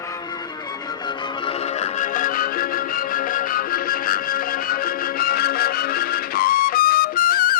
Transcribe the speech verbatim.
(no speech)